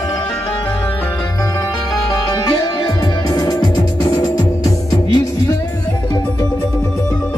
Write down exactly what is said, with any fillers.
(no speech)